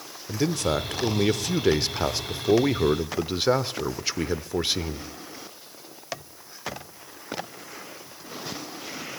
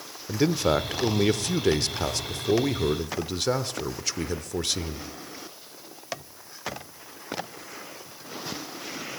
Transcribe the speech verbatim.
And in fact, only a few days passed before we heard of the disaster which we had foreseen.